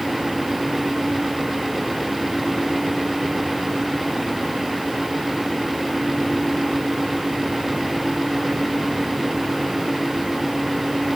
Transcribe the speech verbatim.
(no speech)